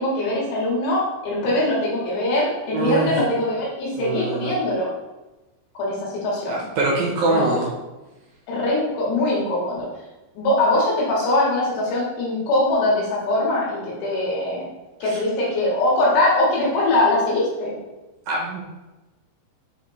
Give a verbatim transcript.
Tengo que ver ese alumno, el jueves lo tengo que ver, el viernes Uy, lo tengo que ver y seguir no, no. viéndolo con esa Ah, situación. pero qué No, incómodo. es re inco muy incómodo. ¿Vo a vos ya te pasó alguna situación incómoda de esa forma y que te que tuviste que o cortar o que después la la seguiste? Am